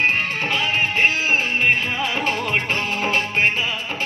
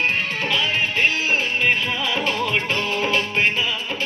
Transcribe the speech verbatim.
(no speech)